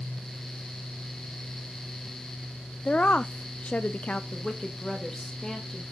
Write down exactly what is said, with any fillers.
They're off, shouted the Count. The wicked brother stamped and